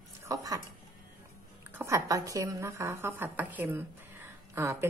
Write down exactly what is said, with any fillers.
ข้าวผัดข้าวผัดปลาเค็มนะคะข้าวผัดปลาเค็มอ่าเป็น